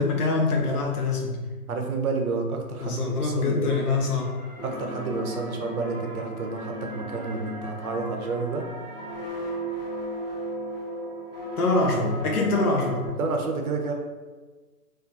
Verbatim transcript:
المكان وانت اتجرأت رسمي. عارف مين بقى اللي بيو- اكتر حد بس والله بجد يا بيوصل جدعان صعب. اكتر حد بيوصلني شعور بقى اللي انت اتجرحت قدام حدك مكان وان انت هتعيط على الجو ده؟ تامر عاشور، اكيد تامر عاشور. ده العشرة ده كده كده